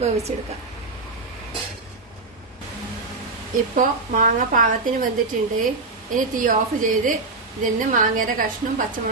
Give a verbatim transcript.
വേവിച്ചെടുക്കാം. ഇപ്പോൾ മാങ്ങ പാകത്തിന് വെന്തിട്ടുണ്ട്. ഇനി തീ ഓഫ് ചെയ്ത് ഇതിന് മാങ്ങയുടെ കഷ്ണവും പച്ചമുളകും